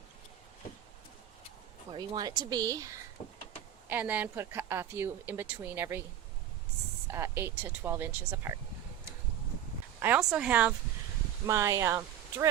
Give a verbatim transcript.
where you want it to be, and then put a few in between every uh, eight to twelve inches apart. I also have my uh,